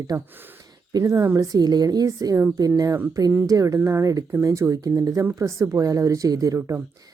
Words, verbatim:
കേട്ടോ. പിന്നെ നമ്മൾ സീൽ ചെയ്യണം. ഈ പിന്നെ പ്രിൻ്റ് എവിടെ നിന്നാണ് എടുക്കുന്നതെന്ന് ചോദിക്കുന്നുണ്ട്. ഇത് നമ്മൾ പ്രസ് പോയാൽ അവർ ചെയ്തു തരും കേട്ടോ.